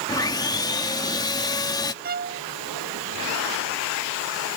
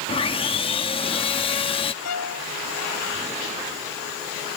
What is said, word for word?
(no speech)